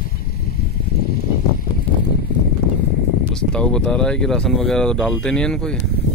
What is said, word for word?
प्रस्ताव बता रहा है कि राशन वगैरह तो डालते नहीं है इनको ये।